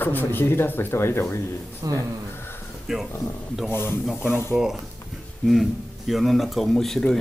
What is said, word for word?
ここに切り出す人がいてもいいですね、うん、いやだからなかなか、うん、世の中面白い